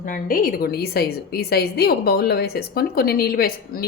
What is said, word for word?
అండి ఇదిగోండి ఈ సైజు ఈ సైజుది ఒక బౌల్లో వేసేసుకొని కొన్ని నీళ్ళు వేసి